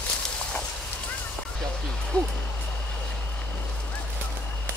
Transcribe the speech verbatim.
小弟。